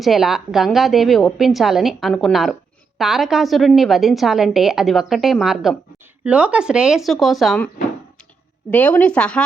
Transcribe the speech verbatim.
చేలా గంగాదేవి ఒప్పించాలని అనుకున్నారు. తారకాసురుణ్ణి వధించాలంటే అది ఒక్కటే మార్గం. లోక శ్రేయస్సు కోసం దేవుని సహా